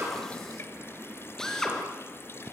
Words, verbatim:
(no speech)